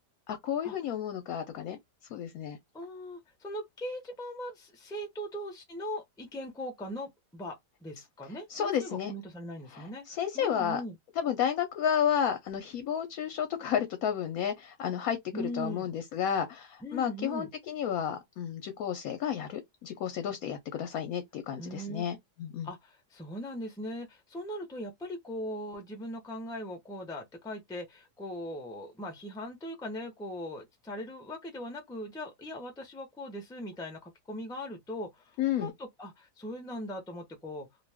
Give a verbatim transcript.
あ、こういうあ。風に思うのかとかね、そうですね。ああ、その掲示板は、す生徒同士の意見交換の場ですかね？そう先生はコですね。メントされないんですもんね。先生は、うんうん。多分大学側は、あの、誹謗中傷とかあると多分ね、あの、入ってうくるとは思うん。うんですが、うまあ、基んうん。本的には、うん、受講生がやる、受講生同士でやってくださいねっていう感じですうーん。ね。うんうん。あ、そうなんですね。そうなるとやっぱりこう、自分の考えをこうだって書いて、こう、ま、批判というかね、こう、されるわけではなく、じゃあ、いや、私はこうですみたいな書き込みがあると、うん。もっと、あ、そういうなんだと思ってこう